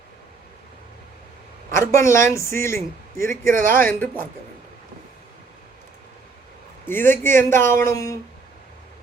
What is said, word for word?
Urban land ceiling இருக்கிறதா என்று பார்க்க வேண்டும். இதற்கு எந்த ஆவணம்?